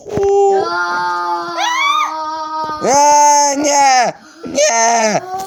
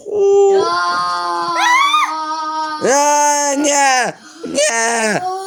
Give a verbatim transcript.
O nie! Nie! Nie!